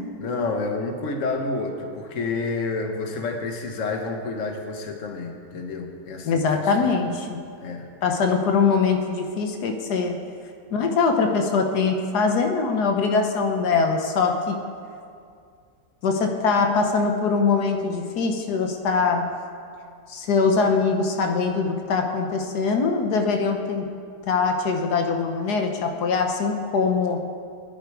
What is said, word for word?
Não, é um cuidar do outro, porque você vai precisar e vão cuidar de você também, entendeu? É assim que funciona. Exatamente. É. Passando por um momento difícil, o que que você. Não é que a outra pessoa tenha que fazer, não, não é obrigação dela. Só que você está passando por um momento difícil, você está. Seus amigos, sabendo do que está acontecendo, deveriam tentar te ajudar de alguma maneira, te apoiar, assim como